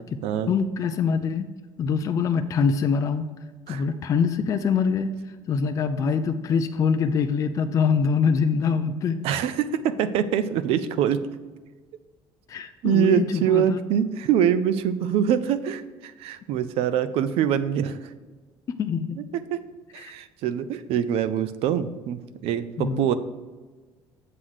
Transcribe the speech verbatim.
कि हाँ। तुम कैसे मरे? तो दूसरा बोला मैं ठंड से मरा हूँ। तो बोला ठंड से कैसे मर गए? तो उसने कहा भाई तो फ्रिज खोल के देख लेता तो हम दोनों जिंदा होते। फ्रिज खोल, ये वही अच्छी छुपा बात था। की, वही में छुपा हुआ था, बेचारा कुल्फी बन गया। चलो एक मैं पूछता हूँ, एक पप्पू